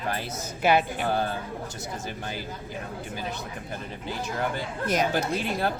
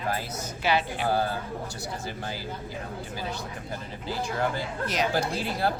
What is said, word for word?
advice. Gotcha. Um, just because it might, you know, diminish the competitive nature of it. Yeah. But leading up